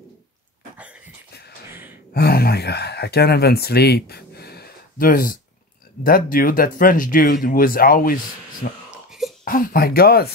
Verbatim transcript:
Oh my god, I can't even sleep. There's that dude, that French dude was always... Oh my god,